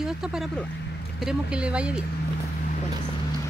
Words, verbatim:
Está para probar. Esperemos que le vaya bien. Bueno.